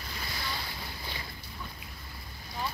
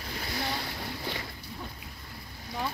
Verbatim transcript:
No. No.